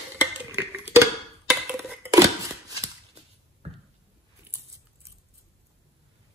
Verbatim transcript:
(no speech)